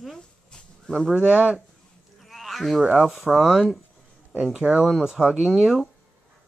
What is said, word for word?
Hmm? Remember that? You were out front, and Carolyn was hugging you?